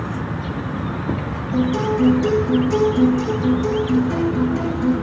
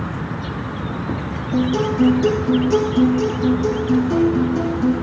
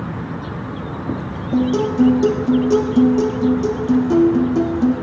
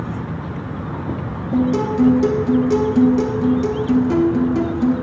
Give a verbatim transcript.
(no speech)